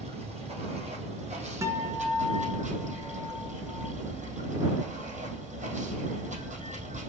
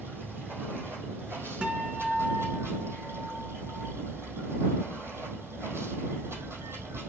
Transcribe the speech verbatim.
(no speech)